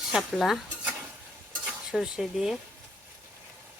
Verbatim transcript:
শাপলা সরষে দিয়ে